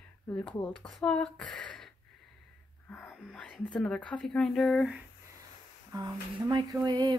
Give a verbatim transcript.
Really cool old clock. Um, I think it's another coffee grinder. Um, the microwave.